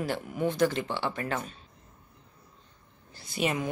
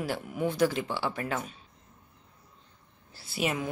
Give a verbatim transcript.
move the gripper up and down. See, I'm